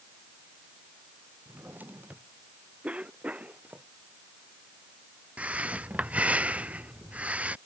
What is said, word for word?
(no speech)